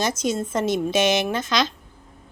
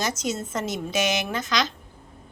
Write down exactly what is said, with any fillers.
เนื้อชิ้นสนิมแดงนะคะ